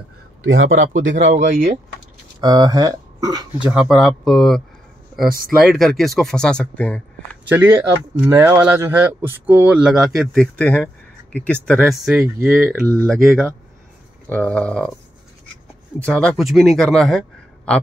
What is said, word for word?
तो यहाँ पर आपको दिख रहा होगा ये आ, है जहाँ पर आप आ, स्लाइड करके इसको फंसा सकते हैं। चलिए अब नया वाला जो है उसको लगा के देखते हैं कि किस तरह से ये लगेगा। ज़्यादा कुछ भी नहीं करना है, आप